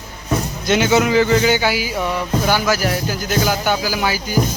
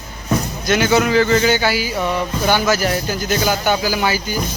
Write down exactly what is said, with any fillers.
जेणेकरून वेगवेगळे काही रानभाज्या आहेत त्यांची देखील आत्ता आपल्याला माहिती